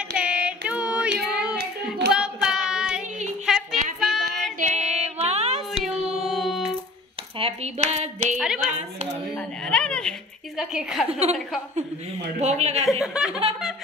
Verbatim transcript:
birthday to you, Gopal. Happy birthday, Vasu. Happy birthday, Vasu. अरे अरे इसका cake खा लो, देखो भोग लगा दे।